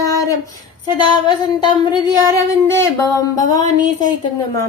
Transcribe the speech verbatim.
सदा वसन्तं हृदि अरविन्दे भवं भवानी सहितं नमामि।